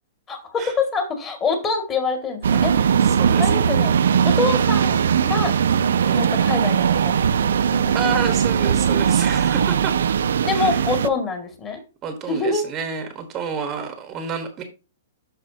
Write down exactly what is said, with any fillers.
お父さんもおとんって呼ばれてるんですか？え、そうですね。あれですよね。お父さんがほんとに海外にあるの？ああ、そうですそうです。でも、おとんなんですね。おとんですね。おとんは女のみ